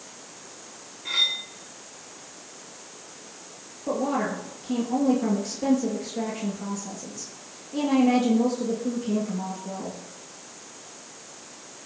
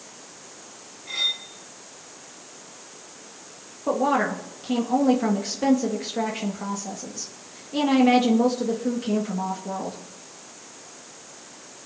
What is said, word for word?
But water came only from expensive extraction processes, and I imagine most of the food came from off-world.